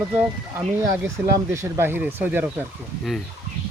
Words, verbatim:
আমি আগে ছিলাম দেশের বাইরে, সৌদি আরবে আর কি।